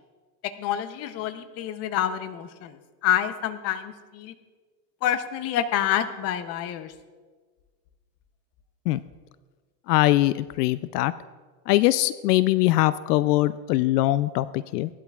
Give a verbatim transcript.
Technology really plays with our emotions. I sometimes feel personally attacked by wires. Hmm. I agree with that. I guess maybe we have covered a long topic here.